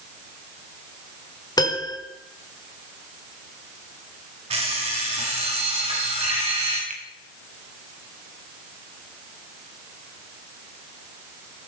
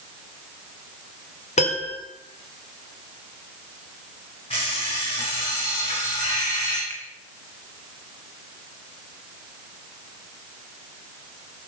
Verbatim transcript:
(no speech)